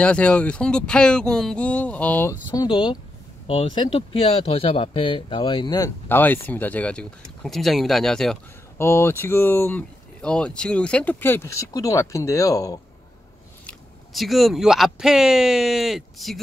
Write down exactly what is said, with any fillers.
안녕하세요. 송도 팔공구 어, 송도 어, 센토피아 더샵 앞에 나와 있는 나와 있습니다. 제가 지금 강 팀장입니다. 안녕하세요. 어, 지금 어, 지금 여기 센토피아 백십구 동 앞인데요. 지금 요 앞에 지금